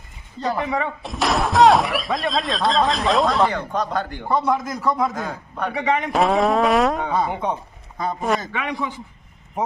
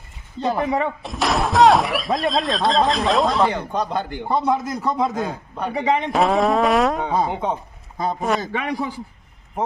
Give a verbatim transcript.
पे मारो भल्ले भल्ले खूब भर दियो खूब भर दियो खूब भर दियो खूब भर दियो गाड़ी में हां हां गाड़ी में खोस